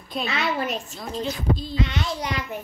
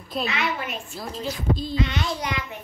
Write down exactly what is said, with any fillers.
Okay, I want to. You want to just eat. I love it.